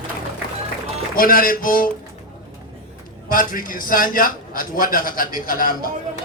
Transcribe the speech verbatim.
Honorable Patrick Nsanja atuwadde akakadde kalamba.